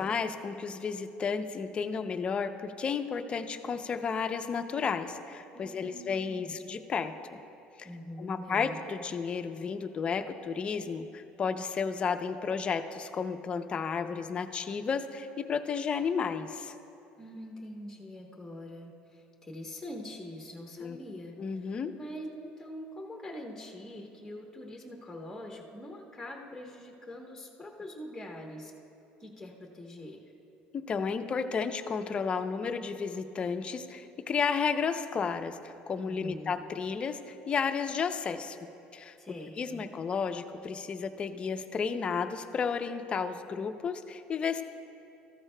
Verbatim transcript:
faz com que os visitantes entendam melhor por que é importante conservar áreas naturais, pois eles veem isso de perto. Uhum, Uma parte do dinheiro vindo do ecoturismo pode ser usado em projetos como plantar árvores nativas e proteger animais. ah, entendi agora. Interessante isso, não sabia. Uhum. Mas então, como garantir que o turismo ecológico não acabe prejudicando os próprios lugares que quer proteger? Então, é importante controlar o número de visitantes e criar regras claras, como limitar Uhum, trilhas e áreas de acesso. O turismo certo. ecológico precisa ter guias treinados para orientar os grupos e ver